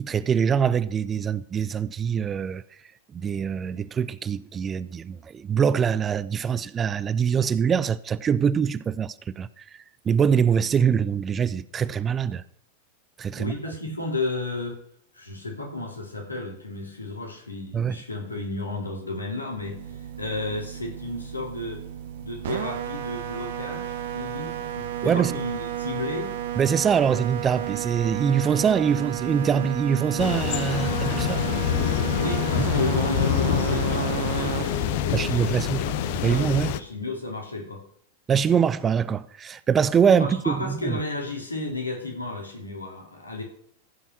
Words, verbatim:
traiter les gens avec des, des, des anti, euh, des, euh, des trucs qui, qui euh, bloquent la, la, différence, la, la division cellulaire, ça, ça tue un peu tout, si tu préfères, ce truc-là. Les bonnes et les mauvaises cellules. Donc les gens, ils étaient très très malades. Très très Oui, malades. parce qu'ils font de... Je sais pas comment ça s'appelle, tu m'excuseras, je suis, Ah ouais. je suis un peu ignorant dans ce domaine-là, mais euh, c'est une sorte de, de thérapie de blocage, ils disent, une Ouais, mais fois c'est que ciblée. ben c'est ça, alors c'est une thérapie. c'est- Ils lui font ça, ils lui font c'est une thérapie, ils lui font ça. euh, T'appelles ça? Oui, parce que la chimio, La chimio classique. Réellement, ouais. la chimio, ça marchait pas. La chimio marche pas, d'accord. Mais parce que, ouais, en plus, Pas, pas parce qu'elle réagissait négativement à la chimio, à, à